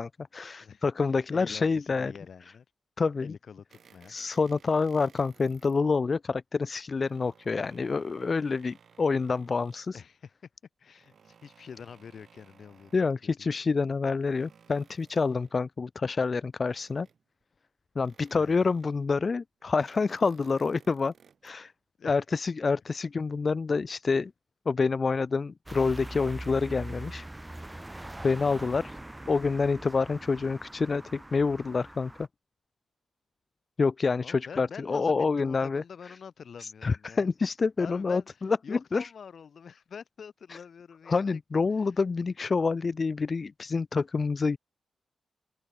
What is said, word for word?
kanka. Takımdakiler şey de yani. Gelenler, tabii. Eli kolu tutmayan. Sonat abi var kanka, elinde Lulu oluyor. Karakterin skill'lerini okuyor yani. Öyle bir oyundan bağımsız. Hiçbir şeyden haberi yok yani, ne oluyor? Yok, hiçbir şeyden haberleri yok. Ben Twitch aldım kanka bu taşerlerin karşısına. Lan bit arıyorum bunları. Hayran kaldılar oyunuma. Ertesi ertesi gün bunların da işte o benim oynadığım roldeki oyuncuları gelmemiş. Beni aldılar. O günden itibaren çocuğun kıçına tekmeyi vurdular kanka. Yok yani, ama çocuk ben, artık ben o o, o günden beri. Ben onu hatırlamıyorum ben ya. işte ben abi onu ben hatırlamıyorum. Yoktan var oldu. Ben de hatırlamıyorum. Hani yani. Ne oldu da Minik Şövalye diye biri bizim takımımıza